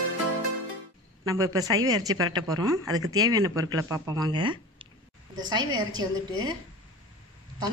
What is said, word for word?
நம்ம இப்போ சைவ இறைச்சி பரட்ட போகிறோம். அதுக்கு தேவையான பொருட்களை பார்ப்போம் வாங்க. இந்த சைவ இறைச்சி வந்துட்டு